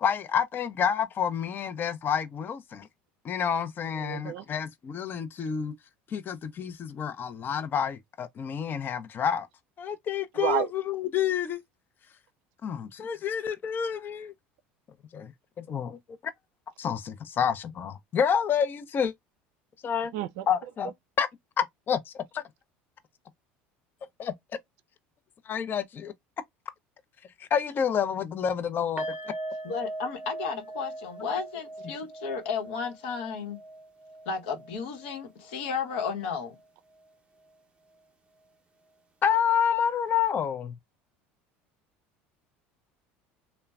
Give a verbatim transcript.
like, I thank God for men that's like Wilson. You know what I'm saying? Mm-hmm. That's willing to pick up the pieces where a lot of our uh, men have dropped. I thank God right. for who did it. Oh, I did it, Daddy. Okay. Come on. I'm so sick of Sasha, bro. Girl, I love you too. Sorry. Sorry, not you. How you do, Level, with the love of the Lord? But I mean, I got a question. Wasn't Future at one time like abusing Ciara or no? Um, I don't know.